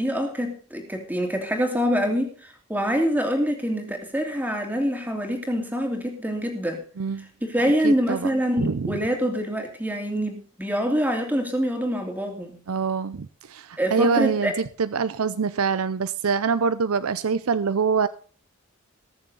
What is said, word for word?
هي اه كانت كانت يعني كانت حاجة صعبة قوي. وعايزة اقولك ان تأثيرها على اللي حواليه كان صعب جدا جدا. مم. كفاية اكيد ان طبعا. مثلا ولاده دلوقتي يعني بيقعدوا يعيطوا نفسهم يقعدوا مع باباهم. اه، آه، ايوه، فترة. هي دي بتبقى الحزن فعلا، بس انا برضو ببقى شايفة اللي هو